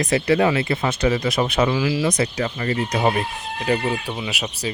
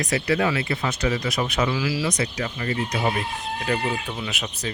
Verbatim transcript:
চারটা দেয়, অনেকে পাঁচটা দেয়। তো সব সর্বনিম্ন চারটা আপনাকে দিতে হবে, এটা গুরুত্বপূর্ণ সবচেয়ে।